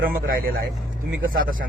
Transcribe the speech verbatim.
क्रमक राहिलेला आहे. तुम्ही कसं आता